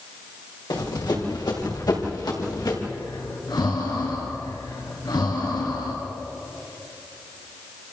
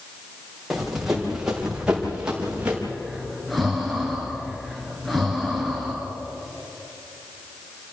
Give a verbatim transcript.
(no speech)